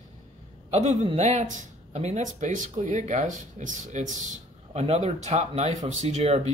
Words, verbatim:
Other than that, I mean, that's basically it, guys. It's, it's another top knife of C J R B